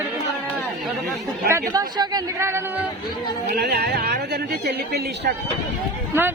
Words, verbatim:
పెద్ద బస్ షోకి ఎందుకు రాడా నువ్వు? ఆ రోజు అంటే చెల్లి పెళ్లి ఇష్టం.